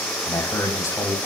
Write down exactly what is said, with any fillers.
And I heard this whole